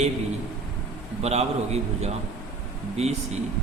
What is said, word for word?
A B बराबर होगी भुजा बी सी